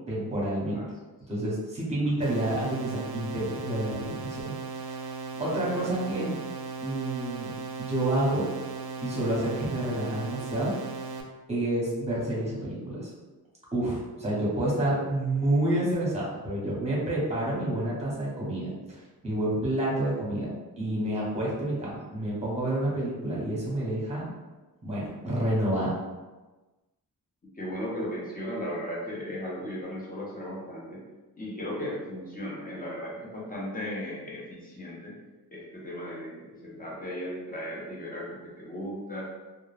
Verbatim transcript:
temporalmente. Entonces, sí te invitaría a revisar Pinterest y a ver recomendaciones. Otra cosa que mm, yo hago y suelo hacer que me relaja demasiado es ver series y películas. Uf, o sea, yo puedo estar muy estresado, pero yo me preparo mi buena taza de comida, mi buen plato de comida y me acuesto en mi cama, me pongo a ver una película y eso me deja, bueno, renovado. Qué bueno que lo mencionas, la verdad es que es algo que yo también suelo hacer bastante y creo que funciona, ¿eh? La verdad es que es bastante eficiente este tema de, de sentarte ahí a distraerte y ver algo que te gusta